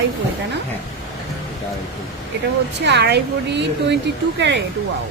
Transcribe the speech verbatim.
এটা না? হ্যাঁ, এটা আড়াই ভরি টোয়েন্টি টু ক্যারেট। ওয়াও,